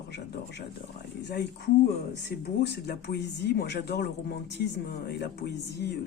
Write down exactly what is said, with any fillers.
J'adore, j'adore. Les haïkus, euh, c'est beau, c'est de la poésie. Moi, j'adore le romantisme et la poésie.